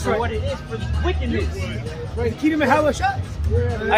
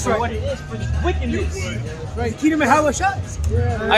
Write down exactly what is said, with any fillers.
what it is for the wickedness. Right. Kingdom of Hawashas.